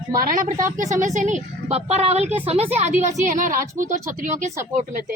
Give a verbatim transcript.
महाराणा प्रताप के समय से नहीं, बप्पा रावल के समय से आदिवासी है ना राजपूत और क्षत्रियों के सपोर्ट में थे।